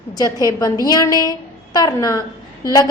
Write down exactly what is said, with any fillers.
ਜਥੇਬੰਦੀਆਂ ਨੇ ਧਰਨਾ ਲਗਾ